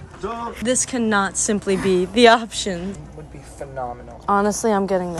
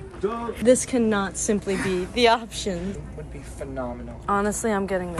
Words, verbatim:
This cannot simply be the option. Would be phenomenal. Honestly, I'm getting this.